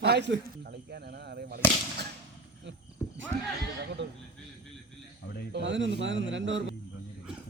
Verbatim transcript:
പതിനൊന്ന് പതിനൊന്ന് രണ്ടു പേർക്ക്